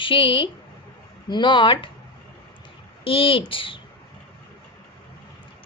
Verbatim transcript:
she not eat